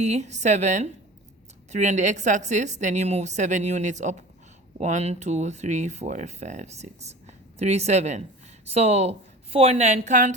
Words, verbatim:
seven, three on the x-axis, then you move seven units up. One, two, three, four, five, six, three, seven. So four, nine can't